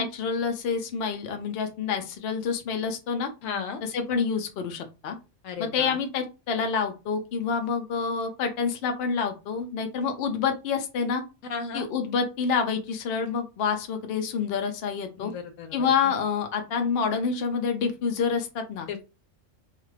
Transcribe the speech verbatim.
Natural असे smile अ, म्हणजे natural जो स्मेल असतो ना, हां. तसे पण यूज करू शकता. अरे मग ते वाह! आम्ही त्या त्याला लावतो किंवा मग अ, कर्टन्सला पण लावतो. नाहीतर मग उदबत्ती असते ना, हां, ती हां. उदबत्ती लावायची सरळ मग वास वगैरे सुंदर असा येतो सुंदर किंवा दरवाजा. अ, आता मॉडर्न ह्याच्यामध्ये डिफ्युजर असतात ना. टिप